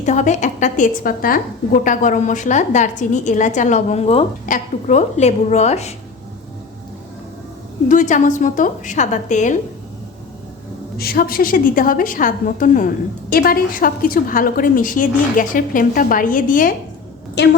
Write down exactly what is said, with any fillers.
দিতে হবে একটা তেজপাতা, গোটা গরম মশলা, দারচিনি, এলাচ আর লবঙ্গ, এক টুকরো লেবুর রস, দুই চামচ মতো সাদা তেল, সবশেষে দিতে হবে স্বাদ মতো নুন। এবারে সব কিছু ভালো করে মিশিয়ে দিয়ে গ্যাসের ফ্লেমটা বাড়িয়ে দিয়ে এর